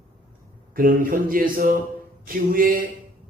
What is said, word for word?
그는 현지에서 기후의